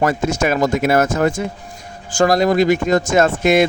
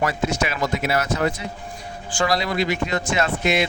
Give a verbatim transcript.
পঁয়ত্রিশ টাকার মধ্যে কেনা বেচা হয়েছে। সোনালী মুরগি বিক্রি হচ্ছে আজকে